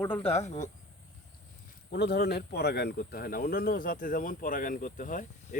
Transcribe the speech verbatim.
পটলটা কোনো ধরনের পরাগায়ন করতে হয় না, অন্যান্য জাতে যেমন পরাগায়ন করতে হয়